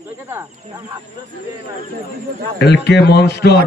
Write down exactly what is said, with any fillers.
এলকে monster